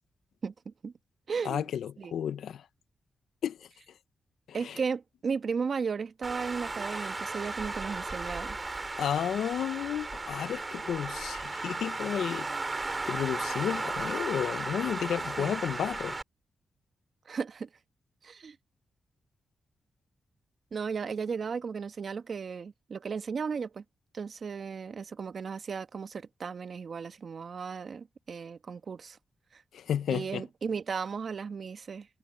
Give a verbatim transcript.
Ah, qué Sí. locura. Es que mi primo mayor estaba en la academia, entonces ella como que nos enseñaba. Ah, ah, pero es que producí como el, que producí el juego, ¿no? Tira- Jugaba Sí. con barro. No, ella, ella llegaba y como que nos enseñaba lo que, lo que le enseñaban a ella, pues. Entonces, eso como que nos hacía como certámenes igual, así como ah, eh, concurso. Y em- imitábamos a las mises.